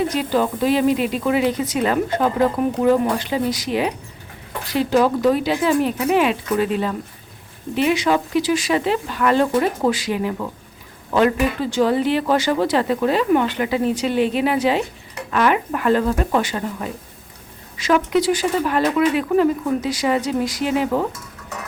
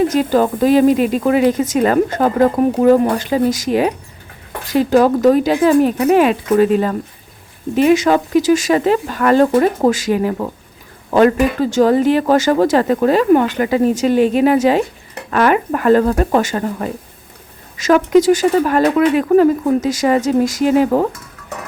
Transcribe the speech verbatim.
যে টক দই আমি রেডি করে রেখেছিলাম সব রকম গুঁড়ো মশলা মিশিয়ে, সেই টক দইটাকে আমি এখানে অ্যাড করে দিলাম। দিয়ে সব কিছুর সাথে ভালো করে কষিয়ে নেব। অল্প একটু জল দিয়ে কষাবো যাতে করে মশলাটা নিচে লেগে না যায় আর ভালোভাবে কষানো হয়। সব কিছুর সাথে ভালো করে দেখুন আমি খুন্তির সাহায্যে মিশিয়ে নেব।